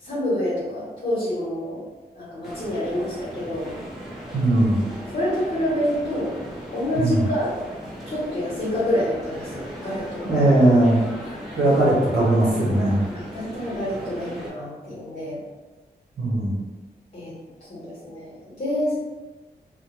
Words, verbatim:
サブウェイとか当時もなんか街にありましたけど、うん、それと比べると同じかちょっと安いかぐらいだったんですよ。ええー、これはガレット食べますよね。大体ガレットがいいかなっていうんで、うん、えー、そうですね。で